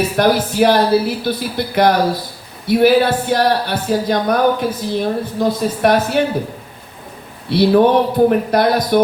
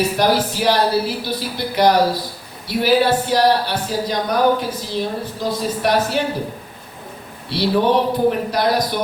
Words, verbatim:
está viciada en delitos y pecados, y ver hacia, hacia el llamado que el Señor nos está haciendo, y no fomentar las obras